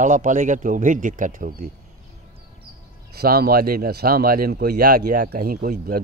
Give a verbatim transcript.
भाड़ा पड़ेगा तो भी दिक्कत होगी। शाम वाले में शाम वाले में कोई आ गया, कहीं कोई